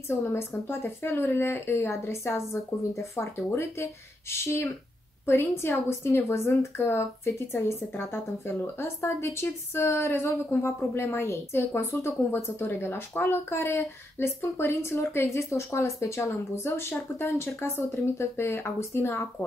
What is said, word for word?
o numesc în toate felurile, îi adresează cuvinte foarte urâte și părinții Augustine, văzând că fetița este tratată în felul ăsta, decid să rezolve cumva problema ei. Se consultă cu învățătorii de la școală care le spun părinților că există o școală specială în Buzău și ar putea încerca să o trimită pe Agustina acolo.